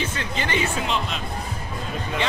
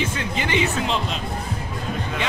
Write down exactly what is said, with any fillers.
İyisin, yine iyisin valla.